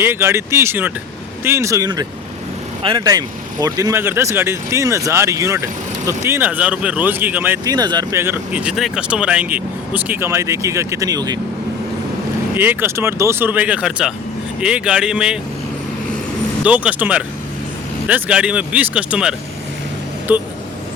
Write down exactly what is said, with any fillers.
एक गाड़ी तीस यूनिट तीन सौ यूनिट आना टाइम, और दिन में अगर दस गाड़ी तीन हज़ार यूनिट, तो तीन हज़ार रुपये रोज़ की कमाई। तीन हज़ार रुपये अगर जितने कस्टमर आएंगे उसकी कमाई देखिएगा कितनी होगी। एक कस्टमर दो सौ रुपये का खर्चा, एक गाड़ी में दो कस्टमर, दस गाड़ी में बीस कस्टमर, तो